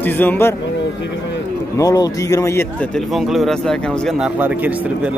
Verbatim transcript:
yuz o'n bir nol olti yigirma yetti telefon qilaverasizlar akamizga, narxlari kelishtirib beriladi.